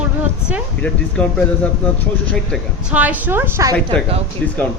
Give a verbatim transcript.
পড়বে হচ্ছে এটা ডিসকাউন্ট প্রাইস আছে আপনার ছয়শো ষাট টাকা ছয়শো ষাট টাকা ওকে ডিসকাউন্ট